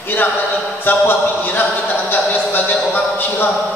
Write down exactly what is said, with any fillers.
Irak tadi, siapa pergi Irak kita anggap dia sebagai orang Syiah.